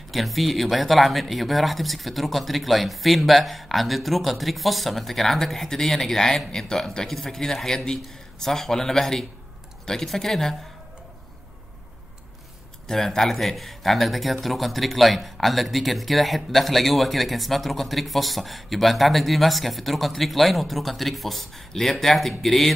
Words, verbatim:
كان في، يبقى هي طالعه من، يبقى هي راح تمسك في التروكانتريك لاين فين بقى؟ عند التروكانتريك فوسا. ما انت كان عندك الحته دي يا جدعان، انتوا انتوا اكيد فاكرين الحاجات دي صح ولا انا بهري؟ انتوا اكيد فاكرينها. تمام تعالى تاني، انت عندك ده كده التروكانتريك لاين، عندك دي كانت كده حته داخله جوه كده كان اسمها تروكانتريك فوسا، يبقى انت عندك دي ماسكه في التروكانتريك لاين والتروكانتريك فوسا اللي هي بتاعت الجريد